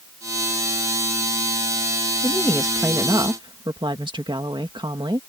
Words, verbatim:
"The meaning is plain enough," replied Mister Galloway, calmly.